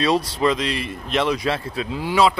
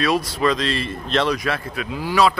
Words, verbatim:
Fields where the Yellow Jacket did not